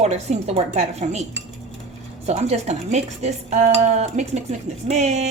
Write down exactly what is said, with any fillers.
Water seems to work better for me. So I'm just gonna mix this up, mix, mix, mix, mix, mix.